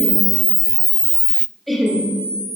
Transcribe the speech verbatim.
(no speech)